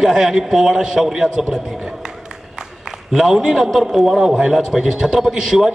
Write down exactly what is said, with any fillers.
आहे आणि पोवाडा शौर्याचं प्रतीक आहे. लावणी नंतर पोवाडा व्हायलाच पाहिजे. छत्रपती शिवाजी